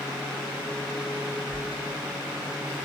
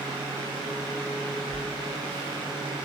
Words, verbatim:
(no speech)